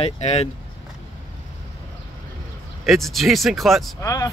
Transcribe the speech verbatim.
And it's Jason Klutz. Uh.